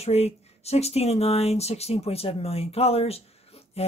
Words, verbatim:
streak, sixteen and nine, sixteen point seven million colors,